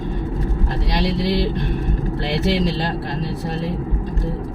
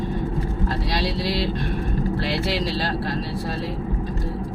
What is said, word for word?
അത് ഞാനിതിൽ പ്ലേ ചെയ്യുന്നില്ല. കാരണം വെച്ചാൽ അത്